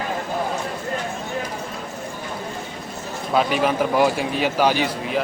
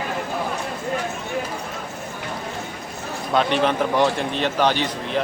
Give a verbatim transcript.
Body ਬੰਤਰ ਬਹੁਤ ਚੰਗੀ ਆ, ਤਾਜ਼ੀ ਸੂਈ ਆ।